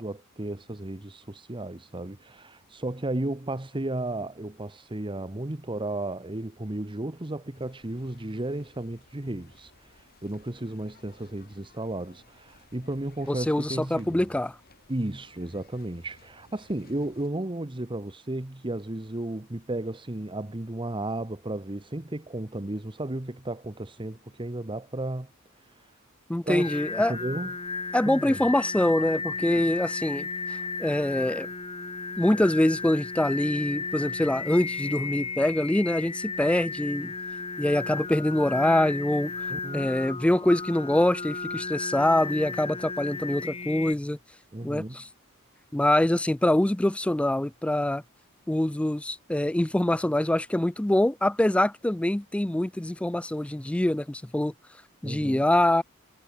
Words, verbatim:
a ter essas redes sociais, sabe? Só que aí eu passei a, eu passei a monitorar ele por meio de outros aplicativos de gerenciamento de redes. Eu não preciso mais ter essas redes instaladas. E para mim eu Você confesso que usa tem só para sido publicar. isso, exatamente. Assim, eu, eu não vou dizer pra você que às vezes eu me pego assim, abrindo uma aba pra ver, sem ter conta mesmo, saber o que é que tá acontecendo, porque ainda dá pra, pra, Entendi. É, entendeu? é bom para informação, né? Porque, assim, é, muitas vezes quando a gente tá ali, por exemplo, sei lá, antes de dormir, pega ali, né? A gente se perde e aí acaba perdendo o horário, ou Uhum, é, vê uma coisa que não gosta e fica estressado e acaba atrapalhando também outra coisa, não é? uhum, Mas, assim, para uso profissional e para usos é, informacionais, eu acho que é muito bom, apesar que também tem muita desinformação hoje em dia, né? Como você falou, de uhum. I A.